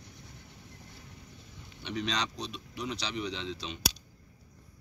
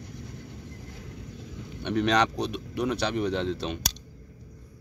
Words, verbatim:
अभी मैं आपको दो, दोनों चाबी बता देता हूँ।